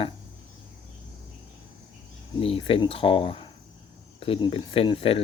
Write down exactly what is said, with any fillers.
นี่เส้นคอขึ้นเป็นเส้นเส้น